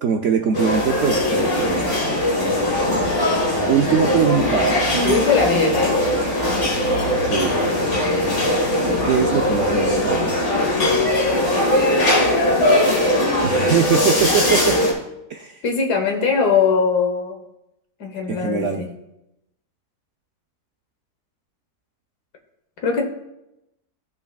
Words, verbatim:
como que de complemento todo. Última pregunta. ¿Qué es lo que más me gusta? ¿Físicamente o en general? En general. Sí. Creo que